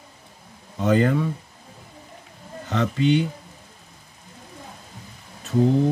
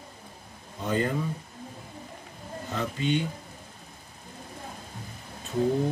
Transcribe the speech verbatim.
I am happy to